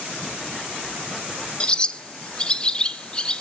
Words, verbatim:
(no speech)